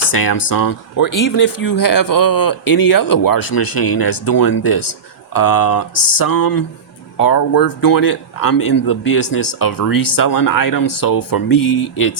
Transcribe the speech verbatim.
Samsung, or even if you have uh, any other washing machine that's doing this. Uh, some are worth doing it. I'm in the business of reselling items, so for me, it's